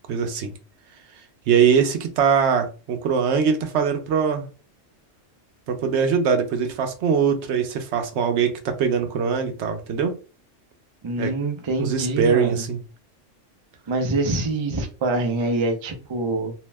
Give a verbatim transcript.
coisa assim. E aí esse que tá com o Kroang, ele tá fazendo pra, pra poder ajudar. Depois ele faz com outro, aí você faz com alguém que tá pegando o Kroang e tal, entendeu? É Hum, uns entendi, sparring, mano. assim. Mas esse sparring aí é tipo.